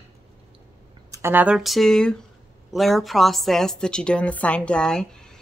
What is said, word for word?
another two layer process that you do in the same day.